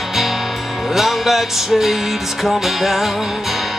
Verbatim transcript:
Long black shade is coming down.